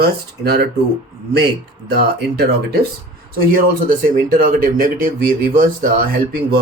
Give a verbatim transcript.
first in order to make the interrogatives. So here also the same interrogative negative, we reverse the helping verb